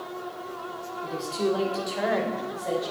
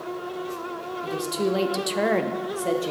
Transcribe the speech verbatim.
"It is too late to turn," said